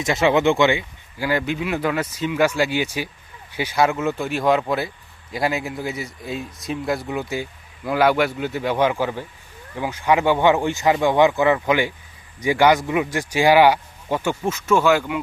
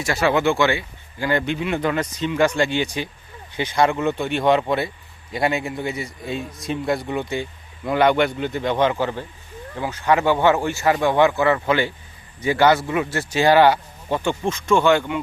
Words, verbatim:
চাষাবাদও করে। এখানে বিভিন্ন ধরনের সিম গাছ লাগিয়েছে। সেই সারগুলো তৈরি হওয়ার পরে এখানে কিন্তু এই যে এই সিম গাছগুলোতে এবং লাউ গাছগুলোতে ব্যবহার করবে এবং সার ব্যবহার ওই সার ব্যবহার করার ফলে যে গাছগুলোর যে চেহারা কত পুষ্ট হয় এবং